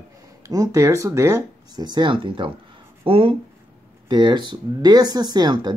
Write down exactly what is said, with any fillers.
um terço de sessenta. Então, um terço de sessenta